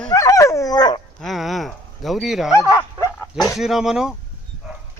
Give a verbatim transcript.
Gauriraj Jai శ్రీరామను